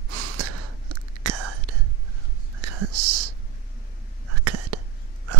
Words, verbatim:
Good. Because I could